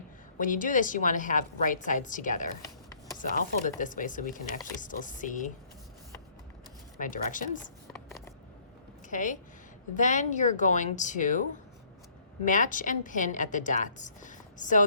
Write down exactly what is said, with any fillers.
When you do this, you want to have right sides together. So I'll fold it this way so we can actually still see my directions. Okay, then you're going to match and pin at the dots. So